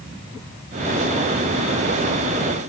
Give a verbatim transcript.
(no speech)